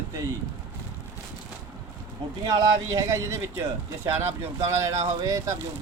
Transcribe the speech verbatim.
ਦਿੱਤੇ ਜੀ। ਬੁੱਢੀਆਂ ਵਾਲਾ ਵੀ ਹੈਗਾ ਜਿਹਦੇ ਵਿੱਚ, ਜੇ ਸਿਆਣਾ ਬਜ਼ੁਰਗਾਂ ਵਾਲਾ ਲੈਣਾ ਹੋਵੇ ਤਾਂ ਬਜ਼ੁਰਗ